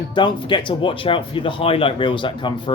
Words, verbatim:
Don't forget to watch out for the highlight reels that come through.